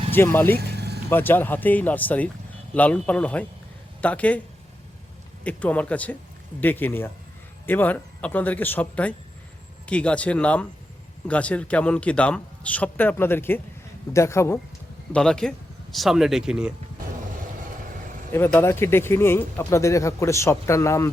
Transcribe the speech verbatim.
যে মালিক বা যার হাতে এই নার্সারির লালন পালন হয় তাকে একটু আমার কাছে ডেকে নেওয়া। এবার আপনাদেরকে সবটাই কি গাছের নাম, গাছের কেমন কি দাম, সবটাই আপনাদেরকে দেখাবো দাদাকে সামনে ডেকে নিয়ে। এবার দাদাকে ডেকে নিয়েই আপনাদের এক এক করে সবটার নাম